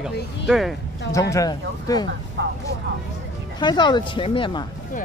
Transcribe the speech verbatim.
对，李宗盛，对，拍照的前面嘛。对。